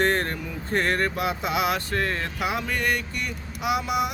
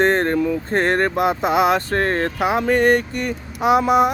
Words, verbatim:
মুখের বাতাসে থামে কি আমার